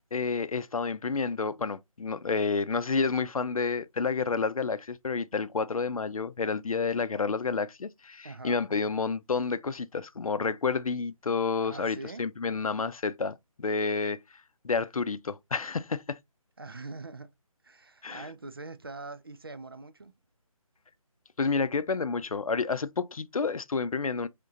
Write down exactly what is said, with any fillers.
eh, he estado imprimiendo, bueno, no, eh, no sé si eres muy fan de, de la Guerra de las Galaxias, pero ahorita el cuatro de mayo era el día de la Guerra de las Galaxias y me Ajá. han pedido un montón de cositas, como recuerditos, Ah, ahorita sí. estoy imprimiendo una maceta de, de Arturito. Ah, entonces está... ¿Y se demora mucho? Pues mira que depende mucho. Ahori- Hace poquito estuve imprimiendo